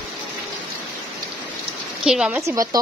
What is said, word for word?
คิดว่ามันสิบ่ตก